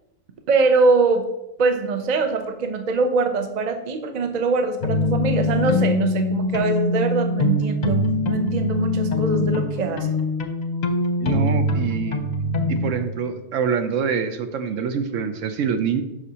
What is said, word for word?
Pero, pues no sé, o sea, ¿por qué no te lo guardas para ti? ¿Por qué no te lo guardas para tu familia? O sea, no sé, no sé, como que a veces de verdad no entiendo, no entiendo muchas cosas de lo que hacen. No, y, y por ejemplo, hablando de eso también de los influencers y los niños.